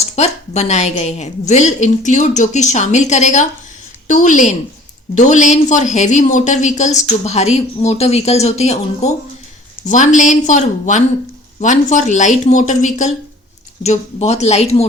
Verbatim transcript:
पर बनाए गए हैं। विल इंक्लूड जो कि शामिल करेगा, टू लेन दो लेन फॉर हैवी मोटर व्हीकल्स जो भारी मोटर व्हीकल्स होती है उनको, one lane for one one for light motor vehicle जो बहुत लाइट मोटर